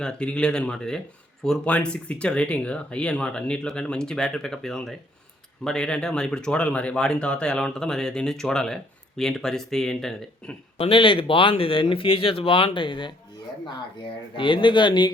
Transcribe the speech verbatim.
తిరిగిలేదనమాట. ఇది four point six ఇచ్చాడు rating, high అనమాట. అన్నింటిలో కంటే మంచి బ్యాటరీ పికప్ ఇది ఉంది. బట్ ఏంటంటే మరి ఇప్పుడు చూడాలి, మరి వాడిన తర్వాత ఎలా ఉంటుందో మరి దీన్ని చూడాలి ఏంటి పరిస్థితి ఏంటి అనేది. ఇది బాగుంది, ఇది అన్ని ఫీచర్స్ బాగుంటాయి. ఇది ఎందుకు నీకు